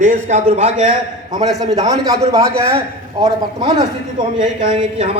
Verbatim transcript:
देश का दुर्भाग्य है, हमारे संविधान का दुर्भाग्य है। और वर्तमान स्थिति तो हम यही कहेंगे कि हमारे